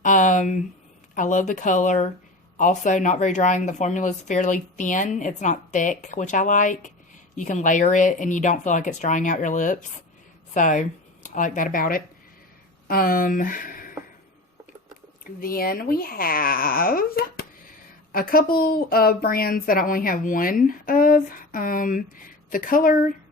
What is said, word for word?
Um, I love the color. Also, not very drying. The formula is fairly thin. It's not thick, which I like. You can layer it and you don't feel like it's drying out your lips. So, I like that about it. Um, then we have a couple of brands that I only have one of. Um, the color